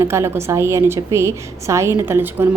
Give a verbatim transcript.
వెనకాలకు సాయి అని చెప్పి సాయిని తలుచుకొని